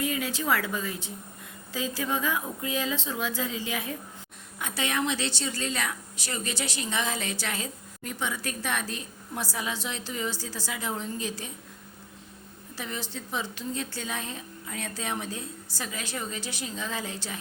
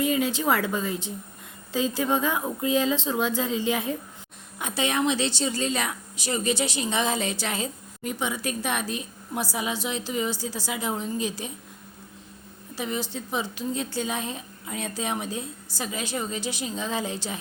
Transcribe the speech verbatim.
येण्याची वाट बघायची। तर इथे बघा उकळी यायला सुरुवात झालेली आहे। आता यामध्ये चिरलेल्या शेवग्याच्या शेंगा घालायच्या आहेत। मी परत एकदा आधी मसाला जो आहे तो व्यवस्थित असा ढवळून घेते। आता व्यवस्थित परतून घेतलेला आहे आणि आता यामध्ये सगळ्या शेवग्याच्या शेंगा घालायच्या आहेत।